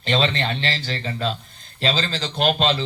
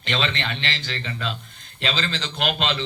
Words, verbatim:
ఎవరిని అన్యాయం చేయకుండా, ఎవరి మీద కోపాలు